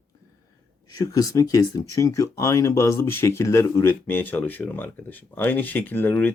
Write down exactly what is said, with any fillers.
Şu kısmı kestim. Çünkü aynı bazlı bir şekiller üretmeye çalışıyorum arkadaşım. Aynı şekiller üret